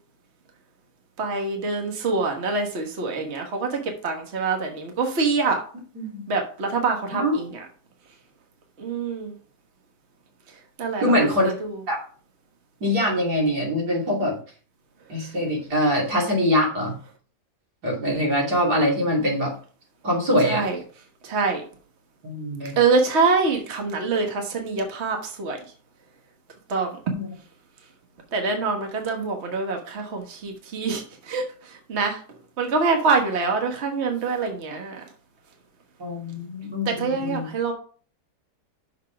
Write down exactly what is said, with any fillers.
ไปเดินสวนอะไรสวยๆอย่างเงี้ยเขาก็จะเก็บตังค์ใช่ไหมแต่นี้มันก็ฟรีอ่ะแบบรัฐบาลเขาทำอีกอ่ะอืมนั่นแหละดูเหมือนคนแบบนิยามยังไงเนี่ยมันเป็นพวกแบบเอสเตติกเอ่อทัศนียะเหรอแบบหมายถึงว่าชอบอะไรที่มันเป็นแบบความสวยอ่ะใช่ใช่เออใช่คำนั้นเลยทัศนียภาพสวยถูกต้องแต่แน่นอนมันก็จะบวกมาด้วยแบบค่าของชีพที่นะมันก็แพงกว่าอยู่แล้วด้วยค่าเงินด้วยอะไรเงี้ยแต่ก็ยังอยากให้เรา